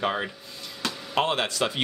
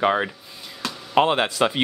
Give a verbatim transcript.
guard, all of that stuff. You